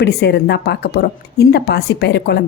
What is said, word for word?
இப்படி செய்கிறது தான் பார்க்க போகிறோம். இந்த பாசிப்பயிறு குழம்பு